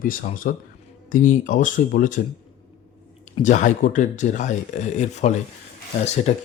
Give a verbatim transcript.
সাংসদ, তিনি অবশ্যই বলেছেন যে হাইকোর্টের যে রায় এর ফলে সেটা